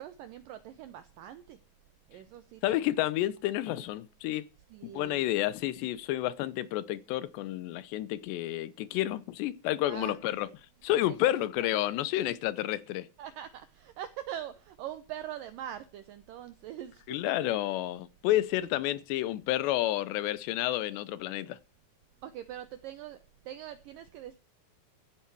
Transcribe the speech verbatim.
perros también protegen bastante. Eso sí Sabes que también. también tienes razón, sí, buena Sí. idea, sí, sí, soy bastante protector con la gente que, que quiero, sí, tal cual como los Ah, perros. Soy un perro, creo, no soy un extraterrestre. O un perro de Martes, entonces. Claro, puede ser también, sí, un perro reversionado en otro planeta. Ok, pero te tengo, tengo, tienes que